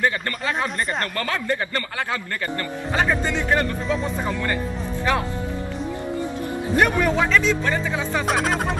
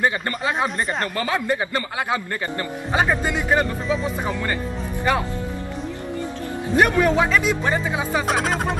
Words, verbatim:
Negative, I can't negative, Mamma, negative, I can't negative. I like a tenny can do for Saka Mune. Now, you will what any political stance from